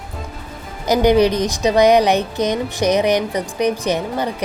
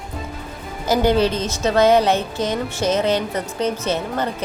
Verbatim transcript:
എൻ്റെ വീഡിയോ ഇഷ്ടമായാൽ ലൈക്ക് ചെയ്യാനും ഷെയർ ചെയ്യാനും സബ്സ്ക്രൈബ് ചെയ്യാനും മറക്കരുത്.